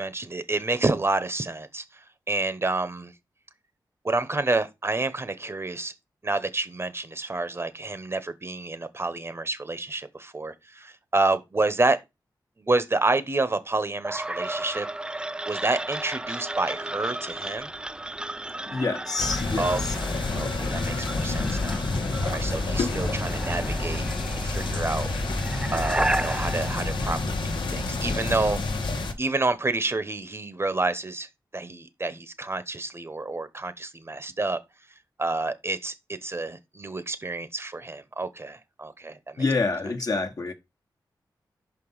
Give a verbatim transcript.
Mentioned it, it makes a lot of sense. And um, what I'm kind of, I am kind of curious now that you mentioned, as far as like him never being in a polyamorous relationship before, uh, was that was the idea of a polyamorous relationship, was that introduced by her to him? Yes, yes. Okay, okay, that makes more sense now. All right, so he's still trying to navigate and figure out, uh, you know, how to how to properly do things, even though even though I'm pretty sure he he realizes that he that he's consciously or or consciously messed up. Uh, it's it's a new experience for him. Okay, okay, that makes more Yeah, sense. exactly.